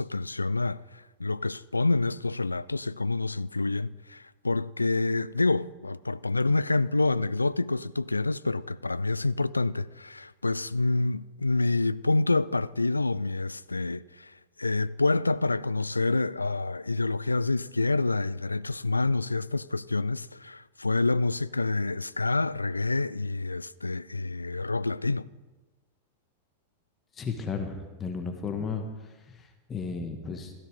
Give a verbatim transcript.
atención a lo que suponen estos relatos y cómo nos influyen, porque, digo, por poner un ejemplo anecdótico si tú quieres, pero que para mí es importante, pues mi punto de partida o mi este, eh, puerta para conocer uh, ideologías de izquierda y derechos humanos y estas cuestiones fue la música de ska, reggae y, este, y rock latino. Sí, claro, de alguna forma, eh, pues